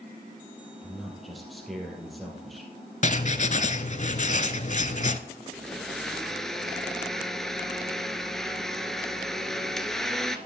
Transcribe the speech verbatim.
I'm not just scared and selfish.